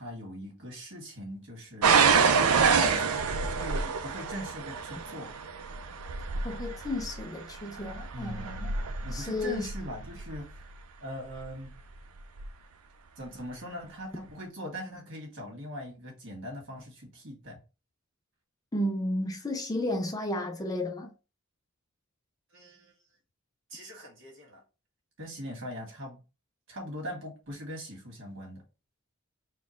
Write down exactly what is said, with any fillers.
啊，有一个事情就是不会不会正式的去做，不会正式的去做，嗯，不是正式吧，就是呃怎怎么说呢？他他不会做，但是他可以找另外一个简单的方式去替代。嗯，是洗脸刷牙之类的吗？嗯，其实很接近了，跟洗脸刷牙差不差不多，但不不是跟洗漱相关的。